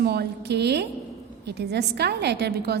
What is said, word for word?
small k, it is a skylighter because